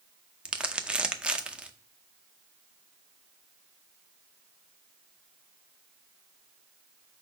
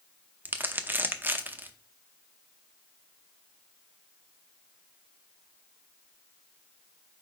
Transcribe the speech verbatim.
(no speech)